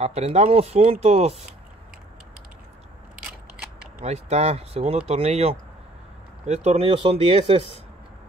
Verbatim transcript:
Aprendamos juntos. Ahí está, segundo tornillo. Estos tornillos son dieces.